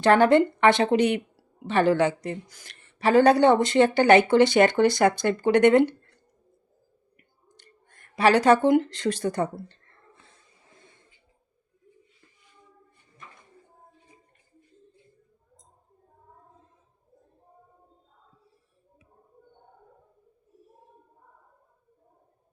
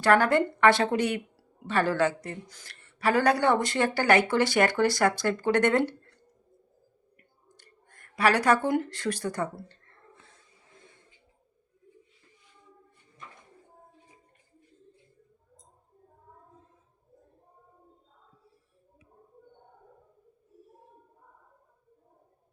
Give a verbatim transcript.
জানাবেন, আশা করি ভালো লাগবে। ভালো লাগলে অবশ্যই একটা লাইক করে শেয়ার করে সাবস্ক্রাইব করে দেবেন। ভালো থাকুন, সুস্থ থাকুন।